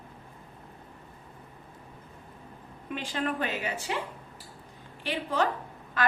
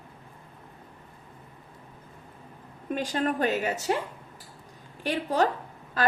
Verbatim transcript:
মেশানো হয়ে গেছে। এরপর